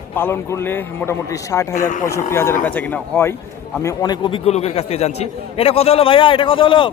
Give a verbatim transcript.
পালন করলে মোটামুটি ষাট হাজার পঁয়ষট্টি হাজারের কাছে কিনা হয়। আমি অনেক অভিজ্ঞ লোকের কাছ থেকে জানছি। এটা কত হলো ভাইয়া? এটা কত হলো?